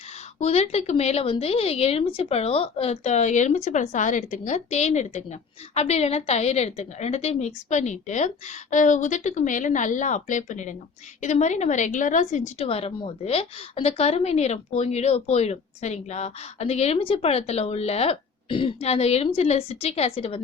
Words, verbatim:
உதட்டுக்கு மேலே வந்து எலுமிச்சைப்பழம் த எலுமிச்சைப்பழம் சாறு எடுத்துங்க, தேன் எடுத்துங்க, அப்படி இல்லைன்னா தயிர் எடுத்துங்க. ரெண்டுத்தையும் மிக்ஸ் பண்ணிவிட்டு உதட்டுக்கு மேலே நல்லா அப்ளை பண்ணிவிடுங்க. இது மாதிரி நம்ம ரெகுலராக செஞ்சுட்டு வரும்போது அந்த கருமை நிறம் போயிடும் போயிடும் சரிங்களா. அந்த எலுமிச்சை பழத்தில் உள்ள அந்த எலுமிச்சையில் சிட்ரிக் ஆசிட் வந்து